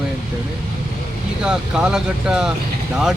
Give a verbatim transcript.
ಅಂತೇಳಿ ಈಗ ಕಾಲಘಟ್ಟ ದಾಟಿ